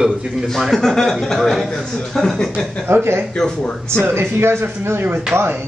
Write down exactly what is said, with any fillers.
If you can define it, that'd be great. Okay. Go for it. So if you guys are familiar with Vine,